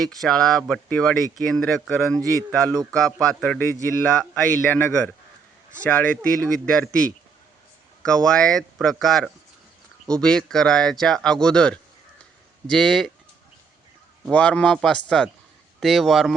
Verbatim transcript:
एक शाळा भट्टीवाडी केंद्र करंजी तालुका पाथर्डी जिल्हा अहिल्यानगर शाळेतील विद्यार्थी कवायत प्रकार उभे करायच्या अगोदर जे वॉर्म अप असतात ते वॉर्म